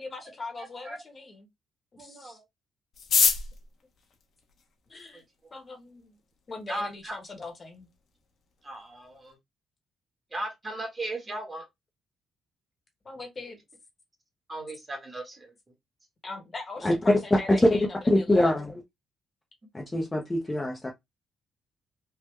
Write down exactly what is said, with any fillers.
Get my Chicago's wet. What you mean? When y'all need Trump's adulting. Um, y'all come up here if y'all want. What wicked? Only seven oh two. Um, that ocean person had a can up in the I changed my P T R stuff.